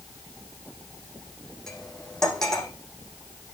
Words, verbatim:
(no speech)